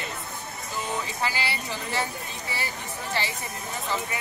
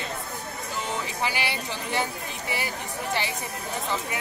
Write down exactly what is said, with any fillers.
তো এখানে চন্দ্রযান থ্রিতে ইসরো চাইছে বিভিন্ন সফটওয়্যার